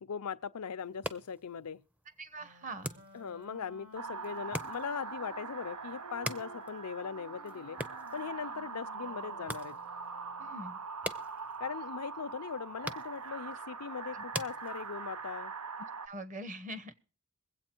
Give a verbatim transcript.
गोमाता पण आहेत आमच्या सोसायटीमध्ये. अरे वाह! हां. हां, मग आम्ही तो सगळेजण मला आधी वाटायचं बरं, की हे पाच ग्लास आपण देवाला नैवेद्य दिले, पण हे नंतर डस्टबिनमध्येच जाणार आहेत. हं. कारण माहीत नव्हतं ना एवढं. मला कुठं वाटलं ही सिटीमध्ये कुठं असणार आहे गोमाता. वगैरे.